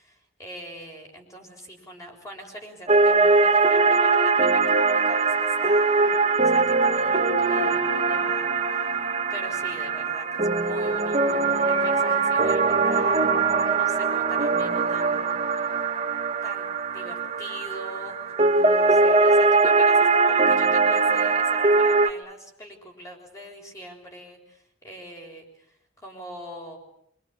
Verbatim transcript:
Eh, entonces sí, fue una, fue una experiencia también muy bonita. Fue la primera, la primera vez que estaba, o sea, que he tenido la oportunidad de irme a Nevada. Pero sí, de verdad que es muy bonito. El paisaje se vuelve tan, no sé, como tan ameno, tan, tan divertido. No sé, no sé, ¿tú qué opinas? Es que como que yo tengo ese, ese referente en las películas de diciembre, eh, como